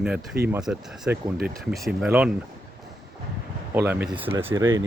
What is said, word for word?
Need viimased sekundid, mis siin veel on, oleme siis selle sireeni